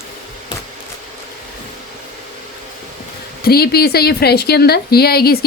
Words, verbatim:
Three piece है ये fresh के अंदर। ये आएगी इसकी